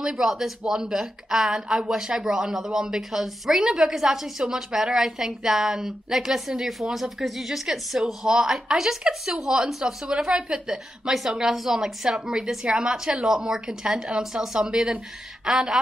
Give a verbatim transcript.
only brought this one book and I wish I brought another one, because reading a book is actually so much better, I think, than like listening to your phone and stuff, because you just get so hot. I, I just get so hot and stuff, so whenever I put the, my sunglasses on, like sit up and read this here, I'm actually a lot more content, and I'm still sunbathing, and